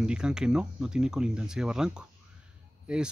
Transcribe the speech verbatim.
indican que no, no tiene colindancia de barranco. Es